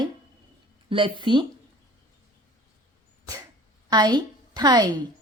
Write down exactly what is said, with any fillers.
let's see. T, I, tie.